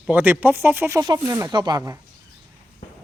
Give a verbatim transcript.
ปกติป๊อปป๊อปป๊อปป๊อปนั่นแหละเข้าปากนะ